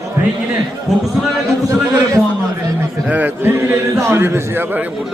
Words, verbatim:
Rengine, kokusuna ve dokusuna göre puanlar verilmektedir. Evet, jürimizi yaparken burada